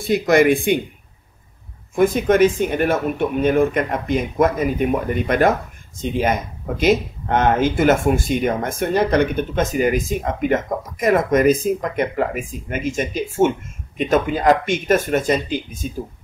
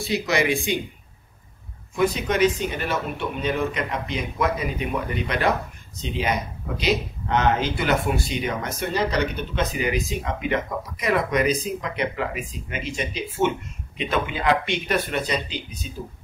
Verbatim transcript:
Fungsi coil racing. Fungsi coil racing adalah untuk menyalurkan api yang kuat yang ditembak daripada C D I. Okey, ha, itulah fungsi dia. Maksudnya kalau kita tukar C D I racing, api dah kuat, pakailah coil racing, pakai plug racing. Lagi cantik, full. Kita punya api kita sudah cantik di situ.